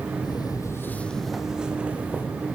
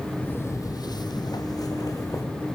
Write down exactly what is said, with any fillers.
(no speech)